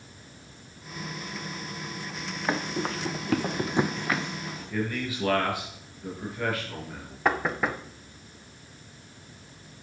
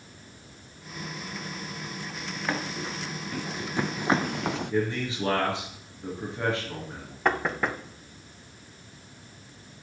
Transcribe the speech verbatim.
In these last, the professional men